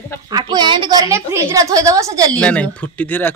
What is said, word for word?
आको एंड करने फ्रिज रा थोइ दबो से जल्दी नहीं नहीं फुट्टी धीरे